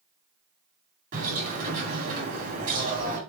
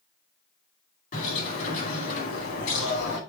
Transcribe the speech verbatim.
(no speech)